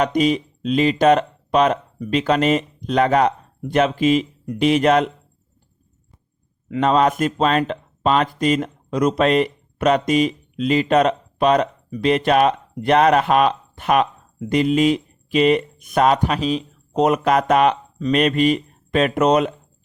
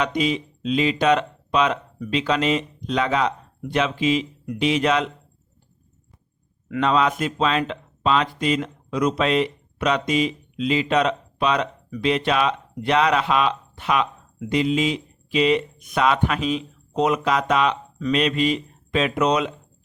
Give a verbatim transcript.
प्रति लीटर पर बिकने लगा, जबकि डीजल नवासी पॉइंट पाँच तीन रुपये प्रति लीटर पर बेचा जा रहा था। दिल्ली के साथ ही कोलकाता में भी पेट्रोल